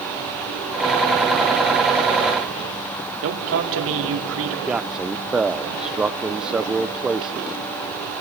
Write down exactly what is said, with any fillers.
Don't come to me, you creep. Jackson fell, struck in several places.